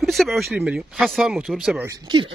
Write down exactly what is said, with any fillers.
ب سبعة وعشرين مليون، حصان موتور ب سبعة وعشرين. كيف